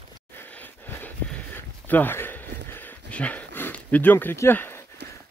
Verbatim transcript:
Так, идем к реке.